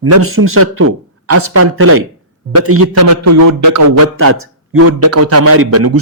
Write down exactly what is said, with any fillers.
ነፍሱን ሰጥቶ አስፋልት ላይ በጥይት ተመቶ የወደቀው ወጣት የወደቀው ተማሪ በንጉስ